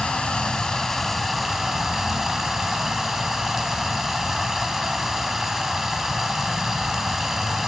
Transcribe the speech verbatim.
(no speech)